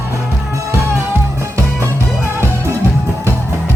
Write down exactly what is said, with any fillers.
(no speech)